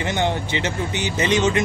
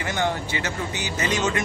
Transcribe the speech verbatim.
Even uh, J W T Delhi wouldn't